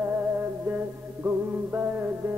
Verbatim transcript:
गुंबद